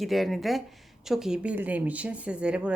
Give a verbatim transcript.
giderini de çok iyi bildiğim için sizlere burada